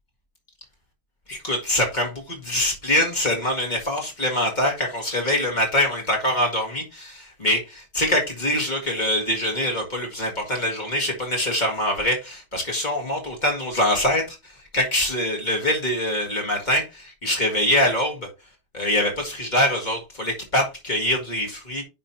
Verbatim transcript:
Écoute, ça prend beaucoup de discipline, ça demande un effort supplémentaire. Quand on se réveille le matin, on est encore endormi. Mais, tu sais, quand ils disent là, que le déjeuner est le repas le plus important de la journée, c'est pas nécessairement vrai. Parce que si on remonte au temps de nos ancêtres, quand ils se levaient le, le matin, ils se réveillaient à l'aube, euh, il n'y avait pas de frigidaire, eux autres. Il fallait qu'ils partent puis cueillir des fruits